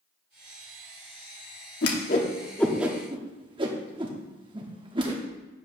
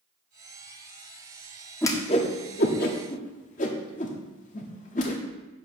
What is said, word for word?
(no speech)